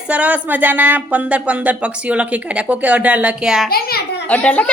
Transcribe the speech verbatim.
સરસ મજાના પંદર પંદર પક્ષીઓ લખી કાઢ્યા. કોકે અઢાર લખ્યા. અઢાર લખ્યા.